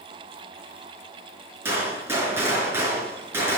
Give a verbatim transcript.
(no speech)